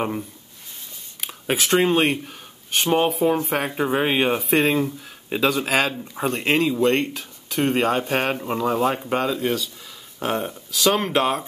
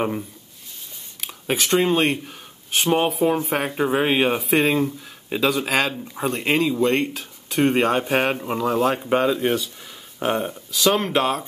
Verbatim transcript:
Um, extremely small form factor, very uh, fitting. It doesn't add hardly any weight to the iPad. What I like about it is uh, some dock